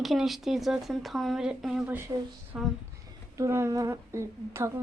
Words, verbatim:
Makinesi zaten tamir etmeye başarırsan durumu takım